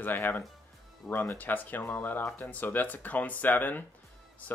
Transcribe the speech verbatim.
because I haven't run the test kiln all that often. So that's a cone seven.